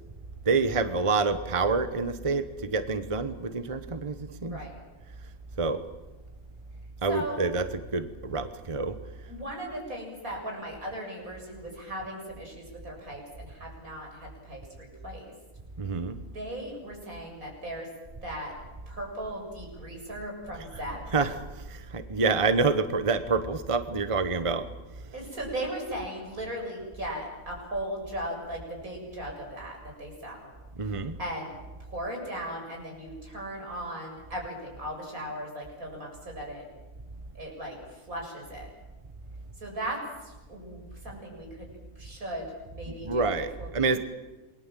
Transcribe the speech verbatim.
They have a lot of power in the state to get things done with the insurance companies, it seems. Right. So, I so, would say that's a good route to go. One of the things that one of my other neighbors who was having some issues with their pipes and have not had the pipes replaced, mm-hmm. they were saying that there's that purple degreaser from Zeb. Yeah, I know the that purple stuff you're talking about. And so they were saying literally get a whole jug, like the big jug of that that they sell, mm-hmm. and pour it down, and then you turn on everything, all the showers, like fill them up so that it it like flushes it. So that's something we could, should maybe do. Right. I mean, it's,